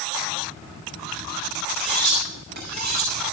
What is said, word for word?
(no speech)